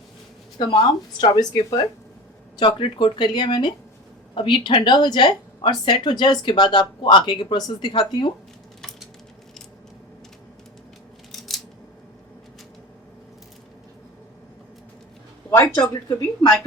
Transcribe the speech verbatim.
तमाम स्ट्रॉबेरीज के ऊपर चॉकलेट कोट कर लिया मैंने। अब ये ठंडा हो जाए और सेट हो जाए, उसके बाद आपको आगे के प्रोसेस दिखाती हूँ। व्हाइट चॉकलेट को भी माइक्रो